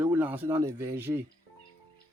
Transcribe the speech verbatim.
vous lancer dans les vergers.